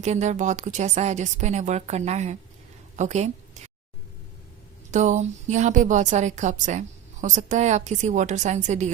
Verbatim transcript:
के अंदर बहुत कुछ ऐसा है जिस पे इन्हें वर्क करना है। ओके, तो यहाँ पे बहुत सारे कप्स हैं। हो सकता है आप किसी वाटर साइन से डील